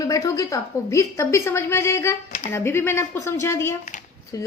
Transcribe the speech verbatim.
बैठोगे तो आपको भी तब भी समझ में आ जाएगा। एंड अभी भी मैंने आपको समझा दिया।